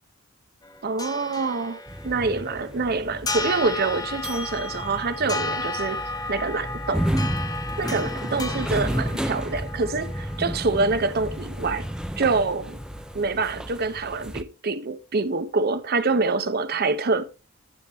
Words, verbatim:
哦，那也蛮那也蛮酷，因为我觉得我去冲绳的时候，它最有名的就是那个蓝洞，那个蓝洞是真的蛮漂亮。可是就除了那个洞以外，就没办法，就跟台湾比比不比不过，它就没有什么太特